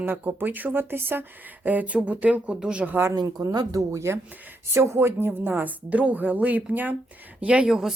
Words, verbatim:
накопичуватися. Цю бутилку дуже гарненько надує. Сьогодні в нас друге липня. Я його